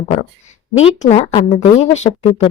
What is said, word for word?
போறோம். வீட்டுல அந்த தெய்வ சக்தி